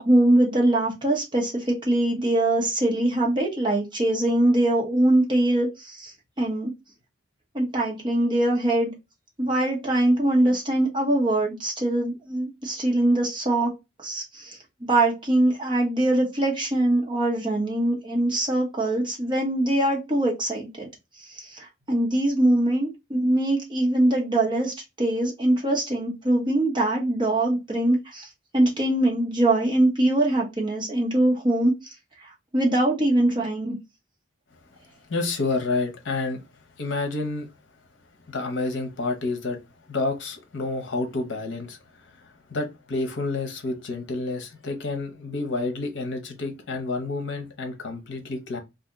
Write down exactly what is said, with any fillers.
home with the laughter, specifically their silly habit like chasing their own tail and tightening their head while trying to understand our words, still stealing the socks, barking at their reflection, or running in circles when they are too excited. And these moments make even the dullest days interesting, proving that dog bring entertainment, joy, and pure happiness into home without even trying. Yes, you are right. And imagine the amazing part is that dogs know how to balance that playfulness with gentleness. They can be widely energetic and one moment and completely calm.